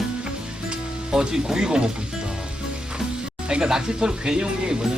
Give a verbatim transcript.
어 지금 고기 구워 먹고 있어. 아, 그러니까 낚시터를 괜히 온 게 뭐냐면